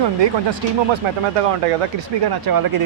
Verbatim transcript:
ఉంది కొంచెం స్టీమ్ మోమోస్ మెత్త మెత్తగా ఉంటాయి కదా, క్రిస్పీగా నచ్చే వాళ్ళకి